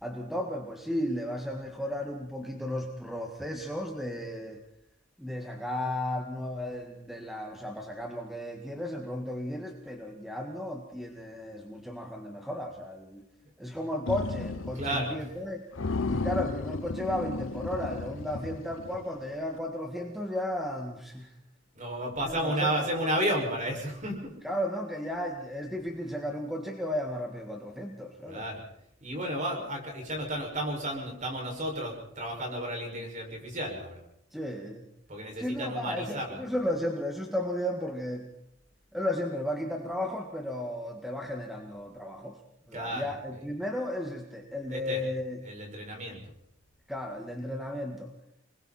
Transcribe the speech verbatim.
a tu tope. Pues sí, le vas a mejorar un poquito los procesos de, de sacar nue- de la, o sea, para sacar lo que quieres, el producto que quieres, pero ya no tienes mucho margen de mejora. O sea, el- es como el coche, el coche Claro. empieza y claro, el primer coche va a veinte por hora, el segundo a cien tal cual, cuando llega a cuatrocientos ya, pues, No ya pasamos no una, sé. hacemos un avión para eso. Claro, ¿no? Que ya es difícil sacar un coche que vaya más rápido que cuatrocientos, claro. Claro. Y bueno, va- acá- y ya no estamos, estamos usando, estamos nosotros trabajando para la inteligencia artificial ahora, Sí. porque Sí, no, necesitan va, eso, eso es humanizarla. lo de siempre, eso está muy bien porque es lo de siempre, va a quitar trabajos, pero te va generando trabajos. O sea, ya Claro. el primero es este, el Este, de, el entrenamiento. claro, el de entrenamiento.